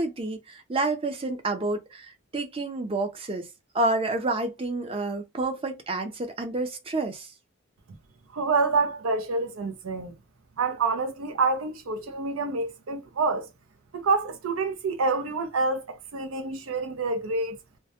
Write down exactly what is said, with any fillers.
reality, life isn't about ticking boxes or writing a perfect answer under stress. Well, that pressure is insane. And honestly, I think social media makes it worse because students see everyone else excelling, sharing their grades,